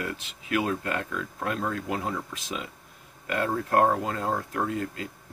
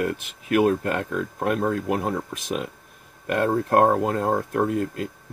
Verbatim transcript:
It's Hewlett Packard, primary one hundred percent. Battery power one hour, thirty-eight